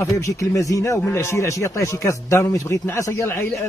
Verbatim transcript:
فيها بشي كلمه زينه ومن العشيه العشيه طيح شي كاس الدار وملي تبغي تنعس هي العائله